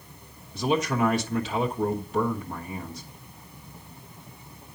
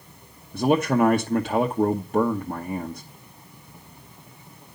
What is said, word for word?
His electronized metallic robe burned my hands.